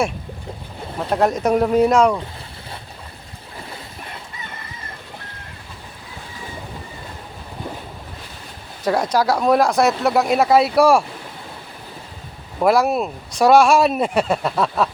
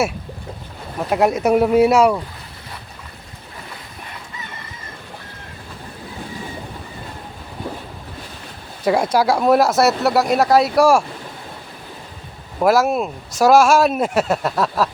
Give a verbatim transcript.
Matagal itong luminaw. Tsaga-tsaga muna sa itlog ang inakay ko. Walang surahan.